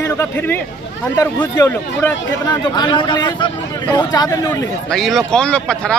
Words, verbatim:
का फिर भी अंदर घुस गए लोग, पूरा कितना दुकान लूट लिए, बहुत ज्यादा लूट लिए। ये लोग कौन लोग पत्थर